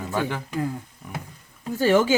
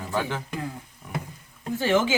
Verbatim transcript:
맞아. 응. 응. 그래서 여기에